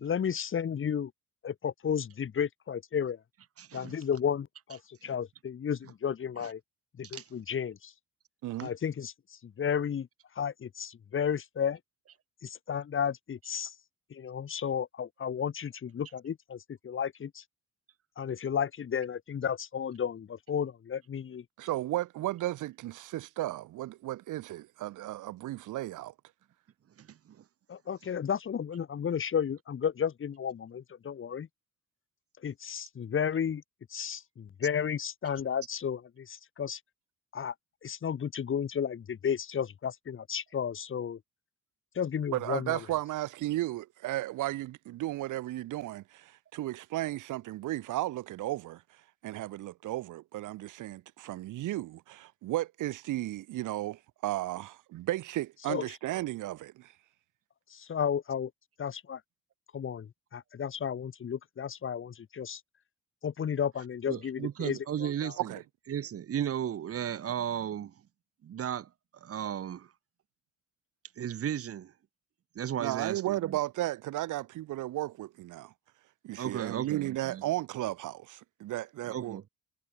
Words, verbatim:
let me send you a proposed debate criteria. Now, this is the one, Pastor Charles, they use in judging my debate with James. And I think it's, it's very high, it's very fair, it's standard, it's, you know, so I, I want you to look at it and see if you like it. And if you like it, then I think that's all done. But hold on, let me, So what what does it consist of? What what is it? A, a, a brief layout. o- okay, that's what I'm going to, I'm going to show you. I'm going just give me one moment. Don't don't worry. It's very, it's very standard. So at least because uh, it's not good to go into like debates just grasping at straws. So just give me But uh, one that's why moment. I'm asking you uh, while you're doing whatever you're doing to explain something brief. I'll look it over and have it looked over. But I'm just saying t- from you, what is the you know uh, basic So, understanding of it? so I'll, I'll, that's why, come on. Uh, that's why I want to look, that's why I want to just open it up and then just Well, give you the because basic O J, rundown. listen, Okay. listen. You know that um, Doc, um, his vision. That's why No, he's I ain't worried asking. about that because I got people that work with me now. You Okay, see, and okay, meaning that on Clubhouse that that will okay.